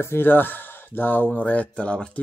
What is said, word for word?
È finita da un'oretta la partita.